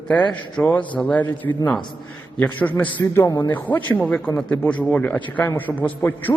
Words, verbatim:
те, що залежить від нас. Якщо ж ми свідомо не хочемо виконати Божу волю, а чекаємо, щоб Господь чув,